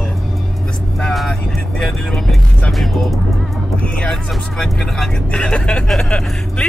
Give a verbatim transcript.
Tapos naintindihan nila mga pinagsasabi mo, i-unsubscribe ka na agad nila.